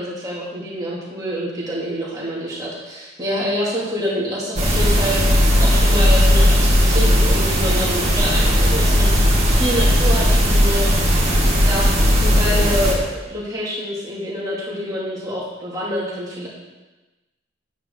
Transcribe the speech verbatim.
Also zwei Wochen liegen am Pool und geht dann eben noch einmal in die Stadt. Ja, ja, ist doch cool, dann lass doch auf jeden Fall auch schon mal so 'ne Aktivität irgendwie, wo man dann ja einfach so viel Natur hat, also so, ja, so geile Locations irgendwie in der Natur, die man so auch bewandern kann, viellei